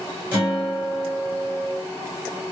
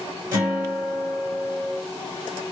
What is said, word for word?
(no speech)